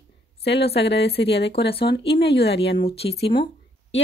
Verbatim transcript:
Se los agradecería de corazón y me ayudarían muchísimo. Y